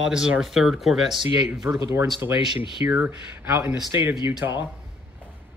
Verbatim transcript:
This is our third Corvette C eight vertical door installation here out in the state of Utah.